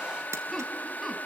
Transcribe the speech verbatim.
(no speech)